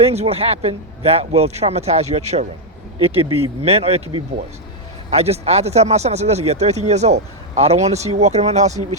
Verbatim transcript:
Things will happen that will traumatize your children. It could be men or it could be boys. I just I had to tell my son, I said, listen, you're thirteen years old. I don't want to see you walking around the house with